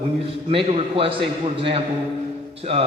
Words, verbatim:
When you make a request, say for example, uh,